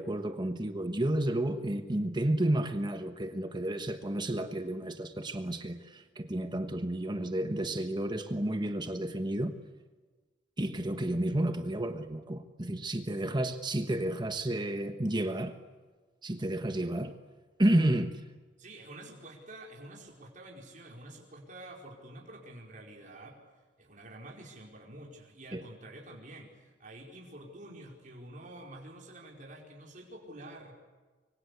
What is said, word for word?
De acuerdo contigo. Yo, desde luego, eh, intento imaginar lo que, lo que debe ser ponerse la piel de una de estas personas que, que tiene tantos millones de, de seguidores, como muy bien los has definido, y creo que yo mismo me podría volver loco. Es decir, si te dejas, si te dejas eh, llevar, si te dejas llevar... Sí, es una supuesta, es una supuesta bendición, es una supuesta fortuna, pero que en realidad es una gran maldición para muchos. Y al contrario también, hay infortunios que uno, más de uno se lamentará, es que no soy popular.